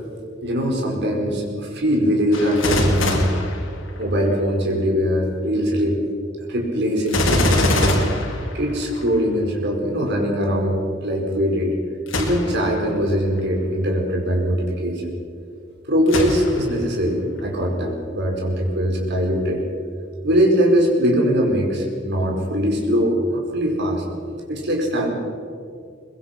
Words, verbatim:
You know, sometimes feel village run mobile phones everywhere, reels re- replacing kids scrolling instead of you know running around like we did. Even chai conversation get interrupted by notification. Progress is necessary, I got that, but something feels diluted. Village life is becoming a mix, not fully slow, not fully fast. It's like stand